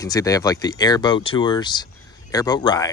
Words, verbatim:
You can see they have like the airboat tours, airboat ride.